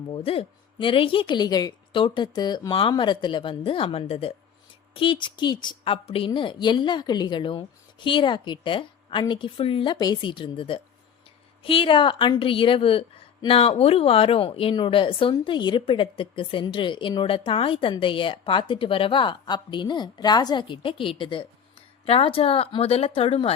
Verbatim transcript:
போது நிறைய கிளிகள் தோட்டத்து மாமரத்துல வந்து அமர்ந்தது. கீச் கீச் அப்படின்னு எல்லா கிளிகளும் ஹீரா கிட்ட அன்னைக்கு ஃபுல்லா பேசிட்டு இருந்தது. ஹீரா, அன்று இரவு நான் ஒரு வாரம் என்னோட சொந்த இருப்பிடத்துக்கு சென்று என்னோட தாய் தந்தைய பார்த்துட்டு வரவா அப்படின்னு ராஜா கிட்ட கேட்டது. ராஜா முதல்ல தடுமாறு